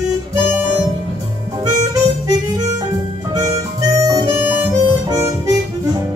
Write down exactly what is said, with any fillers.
(no speech)